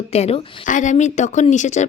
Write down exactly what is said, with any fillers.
তেরো। আর আমি তখন নিশাচর